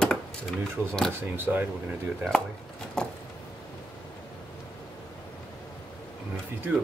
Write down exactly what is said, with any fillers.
The neutral's on the same side. We're going to do it that way. And if you do it